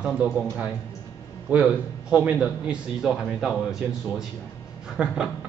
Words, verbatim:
上都公开。我有后面的，因为十一周还没到，我有先锁起来。